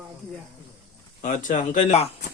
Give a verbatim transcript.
अच्छा, ang kailan?